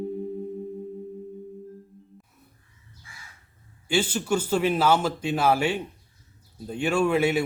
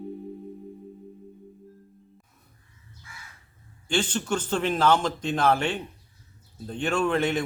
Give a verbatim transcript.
இயேசு கிறிஸ்துவின் நாமத்தினாலே இந்த இரவு வேளையிலே